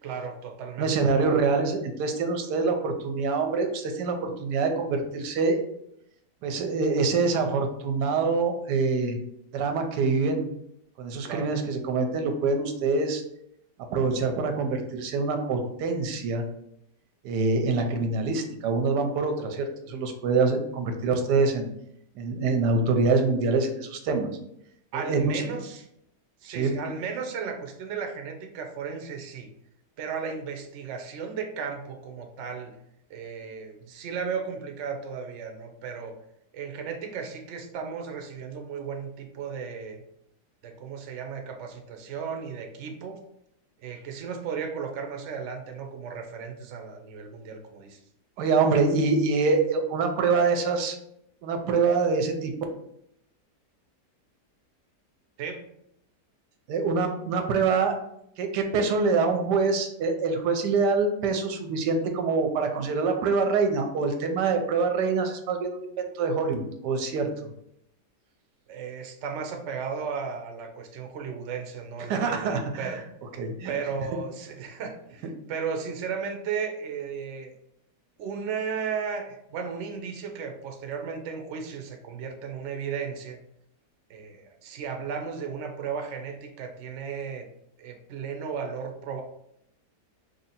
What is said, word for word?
Claro, en totalmente. escenarios reales. Entonces tienen ustedes la oportunidad, hombre, ustedes tienen la oportunidad de convertirse, pues, eh, ese desafortunado eh, drama que viven con esos Claro, crímenes que se cometen, lo pueden ustedes aprovechar para convertirse en una potencia eh, en la criminalística. Unos van por otras, ¿cierto? Eso los puede hacer, convertir a ustedes en, en, en autoridades mundiales en esos temas. al Eh, hemos, menos, sí, sí, al menos en la cuestión de la genética forense sí, pero a la investigación de campo como tal, eh, sí la veo complicada todavía, ¿no? Pero en genética sí que estamos recibiendo muy buen tipo de, de ¿cómo se llama?, de capacitación y de equipo, eh, que sí nos podría colocar más adelante, ¿no? Como referentes a, a nivel mundial, como dices. oiga, hombre, y, y eh, una prueba de esas, una prueba de ese tipo, Sí, eh, una, una prueba, ¿qué, ¿qué peso le da un juez? ¿El, el juez sí le da el peso suficiente como para considerar la prueba reina? ¿O el tema de pruebas reinas es más bien un invento de Hollywood? ¿O es cierto? eh, está más apegado a, a la cuestión hollywoodense, ¿no? En realidad, pero, Ok. pero, sí, pero sinceramente, eh, una, bueno, un indicio que posteriormente en juicio se convierte en una evidencia, eh, si hablamos de una prueba genética, tiene eh, pleno valor pro-